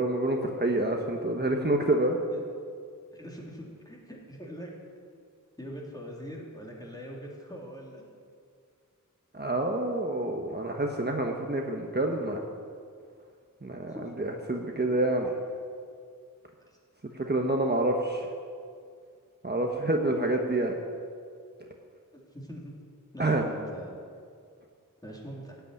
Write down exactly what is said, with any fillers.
في الحقيقة عشان تقولها لي في مكتبة. يقول لك يوجد فوازير ولكن لا يوجد فوازير. اه انا حاسس ان احنا المفروض نقفل المكالمة، ما عندي احساس بكده يعني، بس الفكرة ان انا معرفش معرفش حد الحاجات دي يعني. لا مش ممتع.